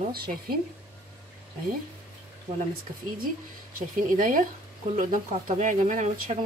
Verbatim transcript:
خلاص شايفين اهي ولا ماسكه في ايدي، شايفين ايديا كله قدامكم على الطبيعي يا جماعه، ما عملتش حاجه